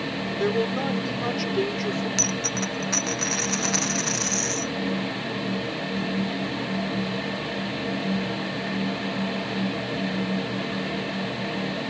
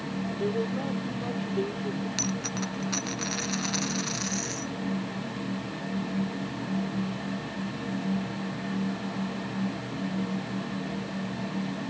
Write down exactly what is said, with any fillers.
There will not be much danger from them.